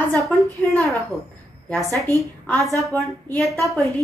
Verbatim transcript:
आज आपण खेळणार आहोत। यासाठी आज आपण इयत्ता पहिली